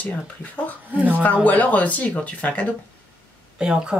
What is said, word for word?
C'est un prix fort. Non, enfin, non. Ou alors, euh, si, quand tu fais un cadeau. Et encore.